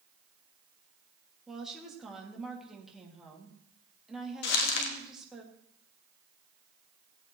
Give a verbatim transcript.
While she was gone, the marketing came home, and I had everything to dispose.